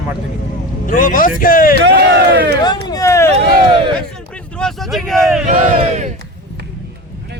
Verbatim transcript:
ಮಾಡ್ತೀನಿ.